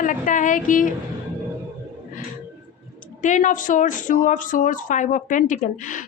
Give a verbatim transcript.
लगता है कि ten of source, two of source, five of pentacle.